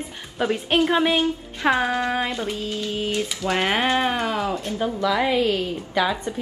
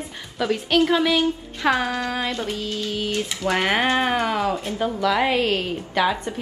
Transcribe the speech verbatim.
Bubby's incoming. Hi, Bubbies. Wow, in the light. That's a piece